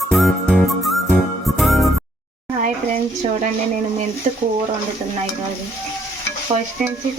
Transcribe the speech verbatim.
Hi friends, చూడండి నేను మెంతి కూర వండుతున్నా ఈరోజు. ఫస్ట్ నుంచి